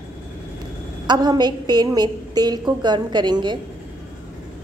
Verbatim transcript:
अब हम एक पैन में तेल को गर्म करेंगे।